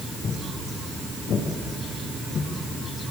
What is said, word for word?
(no speech)